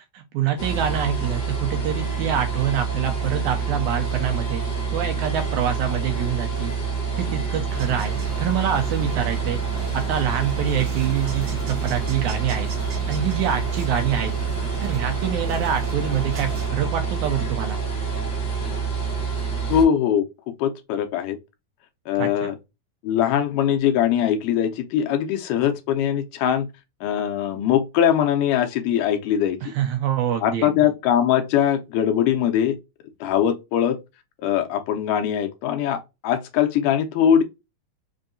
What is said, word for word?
पुन्हा ते गाणं ऐकलं तर कुठेतरी ती आठवण आपल्याला परत आपल्या बालपणामध्ये किंवा एखाद्या प्रवासामध्ये घेऊन जाते. हे तितकंच खरं आहे. तर मला असं विचारायचंय, आता लहानपणी ऐकलेली जी चित्रपटातली गाणी आहेत आणि ही जी आजची गाणी आहेत, तर ह्यातून येणाऱ्या आठवणीमध्ये काय फरक वाटतो का बरं तुम्हाला? हो, हो. खूपच फरक आहेत. अ, अच्छा. लहानपणी जी गाणी ऐकली जायची ती अगदी सहजपणे आणि छान अ, मोकळ्या मनाने अशी ती ऐकली जायची. हो, अगदी, आता त्या अगदी. कामाच्या गडबडीमध्ये धावत पळत अ, आपण गाणी ऐकतो आणि आ आजकालची गाणी थोडी